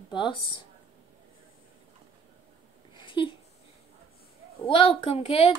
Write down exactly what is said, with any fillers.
Bus. Welcome, kids.